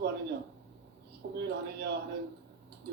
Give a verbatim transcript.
하느냐 소멸하느냐 하는